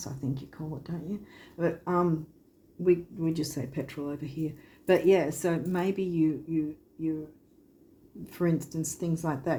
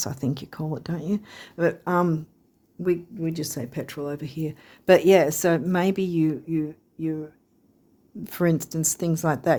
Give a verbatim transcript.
I think you call it, don't you? But um, we we just say petrol over here. But yeah, so maybe you you you, for instance, things like that.